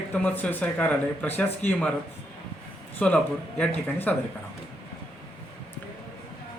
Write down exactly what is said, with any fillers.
मत्स्य व्यवसाय कार्यालय, प्रशासकीय इमारत, सोलापूर या ठिकाणी सादर करावं.